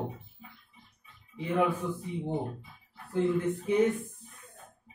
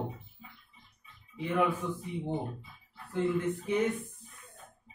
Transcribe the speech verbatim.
Here also C O. So in this case